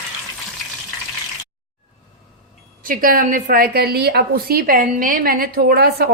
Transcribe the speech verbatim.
Chicken हमने fry कर ली। अब उसी पैन में मैंने थोड़ा सा